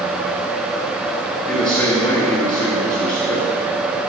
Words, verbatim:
In the same way, he received disrespect.